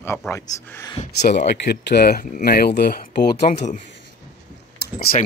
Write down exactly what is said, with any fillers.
uprights so that I could uh, nail the boards onto them. Same